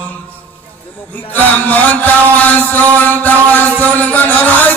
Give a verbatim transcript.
Kamu tawasul tawasul ngono